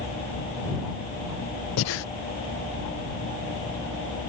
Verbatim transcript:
(no speech)